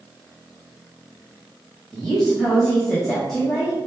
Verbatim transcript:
You suppose he sits up too late?